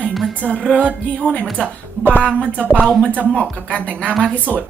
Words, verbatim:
มันจะเลิศยี่ห้อไหนมันจะบางมันจะเบามันจะเหมาะกับการแต่งหน้ามากที่สุด